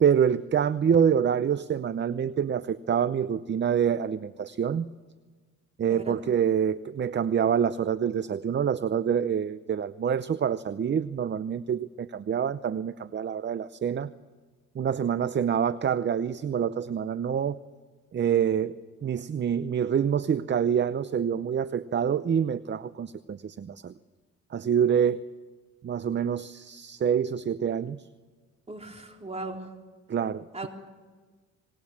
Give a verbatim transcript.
pero el cambio de horarios semanalmente me afectaba mi rutina de alimentación, eh, porque me cambiaba las horas del desayuno, las horas de, eh, del almuerzo para salir, normalmente me cambiaban, también me cambiaba la hora de la cena. Una semana cenaba cargadísimo, la otra semana no. Eh, mi, mi, mi ritmo circadiano se vio muy afectado y me trajo consecuencias en la salud. Así duré más o menos seis o siete años. Uf, wow. Claro. Ah.